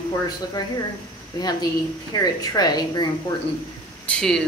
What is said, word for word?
Of course, look right here. We have the parrot tray, very important to